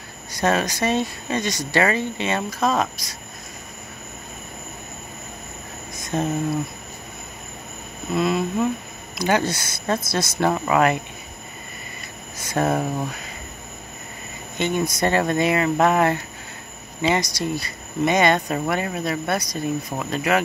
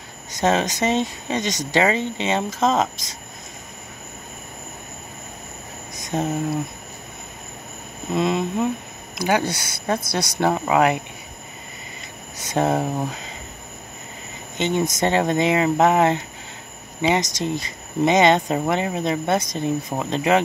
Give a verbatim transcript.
So, see, they're just dirty damn cops. So, mm-hmm, that just, that's just not right. So, he can sit over there and buy nasty meth or whatever they're busted him for, the drug